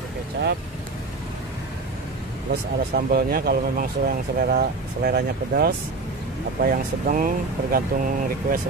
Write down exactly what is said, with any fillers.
kecap, plus ada sambalnya kalau memang yang selera seleranya pedas, apa yang sedang tergantung request.